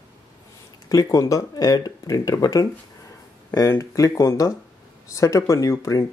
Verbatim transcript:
Click on the Add Printer button and click on the Set up a new print